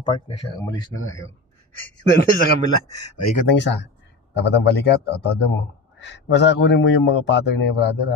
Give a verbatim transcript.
Park na siya, umalis na nga yun. Nandun sa kabila. O, ikot ng isa. Dapat ang balikat, o todo mo. Basta kunin mo yung mga pattern na yung brother.